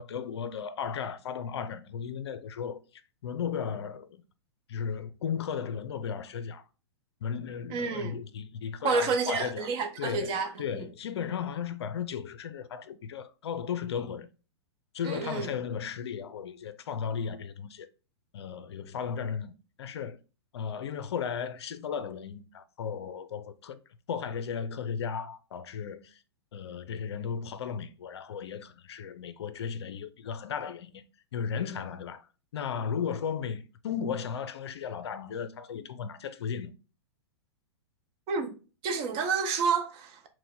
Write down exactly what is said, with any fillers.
德国的二战，发动了二战，然后因为那个时候，说诺贝尔就是工科的这个诺贝尔学奖，文呃理理科或者说那些厉害科学家，对，基本上好像是百分之九十，甚至还是比这高的都是德国人，所以说他们才有那个实力啊，或者一些创造力啊这些东西，呃，有发动战争的。但是呃，因为后来希特勒的原因，然后包括科迫害这些科学家，导致呃这些人都跑到了美国，然后也可能是美国崛起的一个一个很大的原因，因为人才嘛，对吧？那如果说美中国想要成为世界老大，你觉得它可以通过哪些途径呢？嗯，就是你刚刚说，